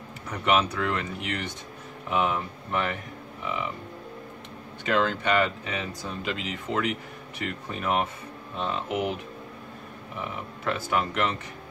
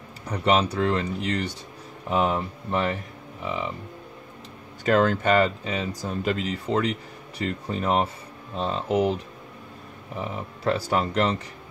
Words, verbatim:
I've gone through and used um, my um, scouring pad and some W D forty to clean off uh, old uh, pressed on gunk